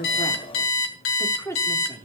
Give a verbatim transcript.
The Christmas